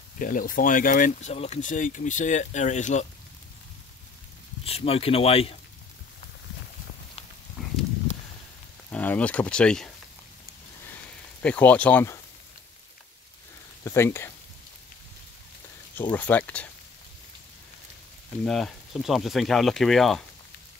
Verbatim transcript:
Get a little fire going. Let's have a look and see. Can we see it? There it is, look. Smoking away. Uh, another cup of tea. Bit of quiet time to think, sort of reflect, and uh, sometimes to think how lucky we are